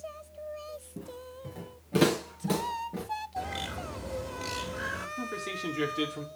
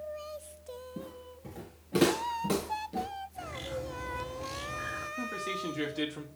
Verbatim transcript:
Conversation drifted from